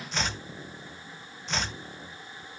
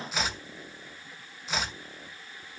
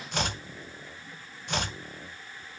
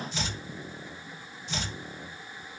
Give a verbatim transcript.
(no speech)